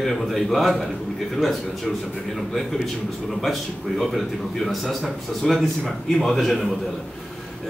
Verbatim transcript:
Vjerujemo da i Vlada Republike Hrvatske na čelu sa premijerom Plenkovićem i gospodinom Bačićem, koji je operativno bio na sastanku sa suradnicima, ima određene modele.